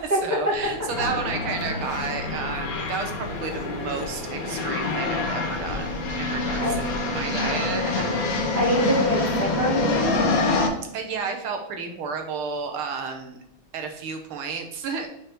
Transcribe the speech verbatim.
So, so that one I kind of got. Um, that was probably the most extreme thing I've ever done in regards to my diet. Are you Uh, yeah, I felt pretty horrible um, at a few points.